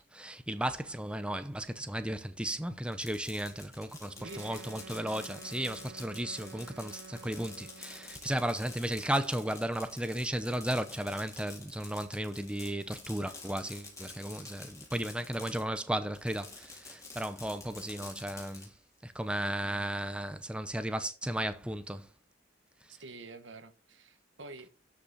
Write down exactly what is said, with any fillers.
Il basket secondo me no, il basket secondo me è divertentissimo, anche se non ci capisci niente, perché comunque è uno sport molto molto veloce. Sì, è uno sport velocissimo, comunque fanno un sacco di punti. Ci sai, paradossalmente invece il calcio, guardare una partita che finisce zero a zero, cioè veramente sono novanta minuti di tortura quasi, perché comunque poi dipende anche da come giocano le squadre, per carità. Però un po', un po' così, no? Cioè è come se non si arrivasse mai al punto. Sì, è vero. Poi